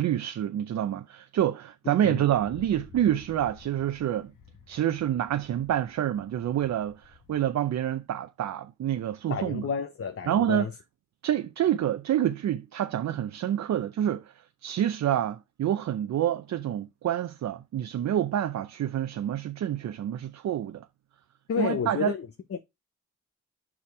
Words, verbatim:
律师，你知道吗？就咱们也知道啊，律律师啊，其实是其实是拿钱办事儿嘛，就是为了为了帮别人打打那个诉讼嘛。官司，然后呢，这这个这个剧它讲的很深刻的，就是其实啊，有很多这种官司啊，你是没有办法区分什么是正确，什么是错误的，因为大家。